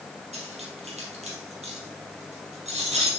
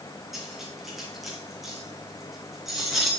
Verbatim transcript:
(no speech)